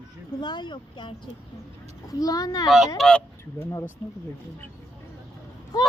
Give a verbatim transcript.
Kulağı yok gerçekten. Kulağı nerede? Tüylerin arasında da beklemiş.